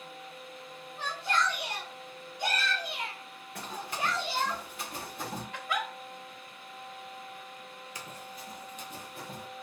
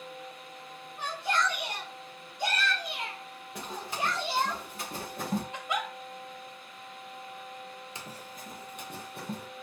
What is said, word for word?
I'll kill you! Get out here! I'll kill you!